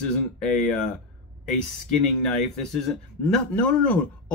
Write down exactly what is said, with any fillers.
isn't a uh, a skinning knife. This isn't no no no no.